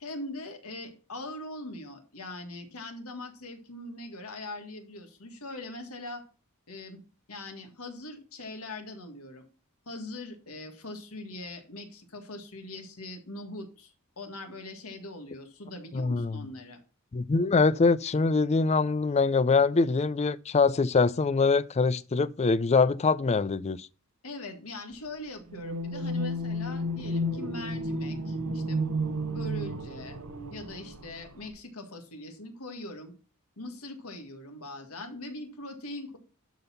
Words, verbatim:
hem de e, ağır olmuyor. Yani kendi damak zevkine göre ayarlayabiliyorsun. Şöyle mesela e, yani hazır şeylerden alıyorum. Hazır e, fasulye, Meksika fasulyesi, nohut. Onlar böyle şeyde oluyor. Suda biliyor musun Hmm. onları? Hı hı, evet evet, şimdi dediğini anladım ben galiba. Yani bildiğin bir kase içerisinde bunları karıştırıp e, güzel bir tat mı elde ediyorsun? Evet yani şöyle yapıyorum bir de hani mesela diyelim ki mercimek işte börülce ya da işte Meksika fasulyesini koyuyorum. Mısır koyuyorum bazen ve bir protein koyuyorum.